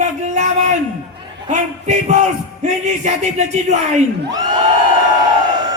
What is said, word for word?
Paglaban ang People's Initiative na genuine.